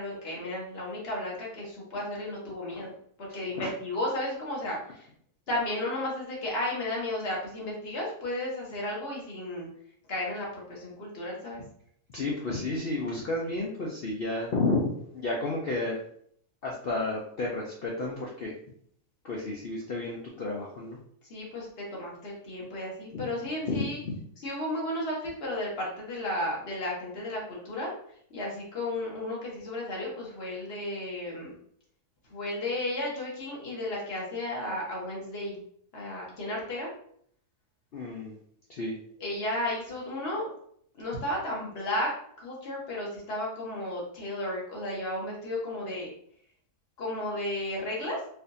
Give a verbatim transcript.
que, mira, la única blanca que supo hacerlo y no tuvo miedo, porque investigó, ¿sabes cómo? O sea, también no nomás es de que, ay, me da miedo, o sea, pues investigas, puedes hacer algo y sin caer en la apropiación cultural, ¿sabes? Sí, pues sí, si buscas bien, pues sí, ya, ya como que hasta te respetan porque, pues sí, sí viste bien tu trabajo, ¿no? Sí, pues te tomaste el tiempo y así, pero sí, en sí, sí hubo muy buenos outfits, pero de parte de la, de la gente de la cultura, y así con uno que sí sobresalió, pues fue el de, fue el de ella, Joy King, y de la que hace a, a Wednesday, a Jenna Ortega. Mm, sí. Ella hizo uno, no estaba tan black culture, pero sí estaba como tailor, o sea, llevaba un vestido como de, como de reglas